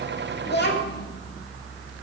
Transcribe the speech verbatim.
Yes.